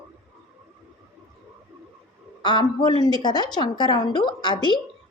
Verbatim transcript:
arm hole ఉంది కదా చంక రౌండ్, అది